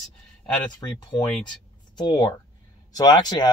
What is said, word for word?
at a three point four. So I actually have